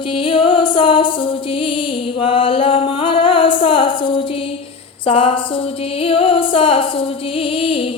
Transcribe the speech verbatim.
જીઓ સાસુજી વાલા મારા સાસુજી, સાસુજી ઓ સાસુજી